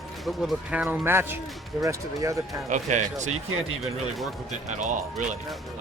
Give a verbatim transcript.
but will the panel match the rest of the other panels? Okay, so, so you can't even really work with it at all, really. No.